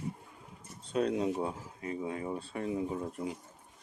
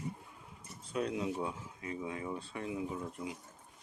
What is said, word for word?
서 있는 거, 이거 여기 서 있는 걸로 좀